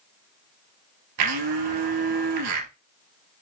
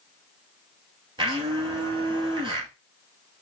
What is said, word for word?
(no speech)